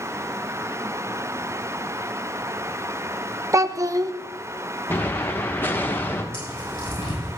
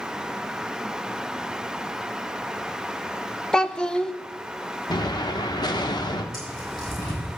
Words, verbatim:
Betty.